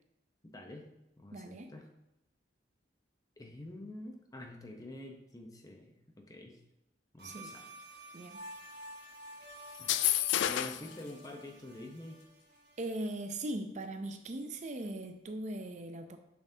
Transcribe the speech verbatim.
Dale, vamos a hacer esta. Dale. Em, ah, esta que tiene quince. Ok. Vamos sí. a empezar. Bien. ¿Fuiste a algún parque estos de Disney? Eh, sí, para mis quince tuve la oportunidad.